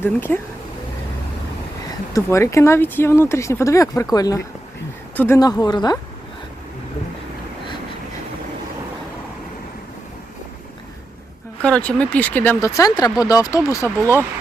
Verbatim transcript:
Динки. Дворики навіть є внутрішні. Подиви, як прикольно. Туди нагору, так? Да? Коротше, ми пішки йдемо до центру, бо до автобуса було